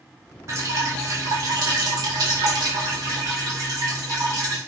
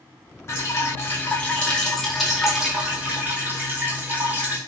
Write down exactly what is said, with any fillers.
(no speech)